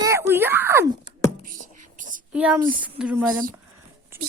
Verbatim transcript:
Uyan. Uyanmışsındır umarım. Çünkü